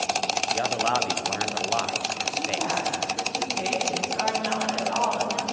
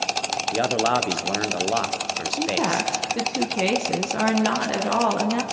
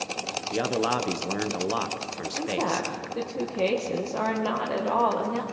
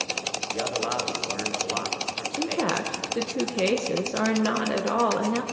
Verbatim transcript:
The other lobbies learned a lot from In space. fact, the two cases are not at all an